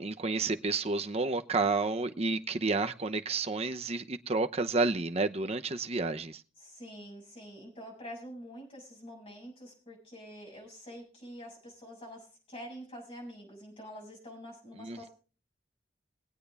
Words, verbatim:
Em conhecer pessoas no local e criar conexões e e trocas ali, né, durante as viagens. Sim, sim. Então eu prezo muito esses momentos, porque eu sei que as pessoas elas querem fazer amigos, então elas estão nas numa Hum. situação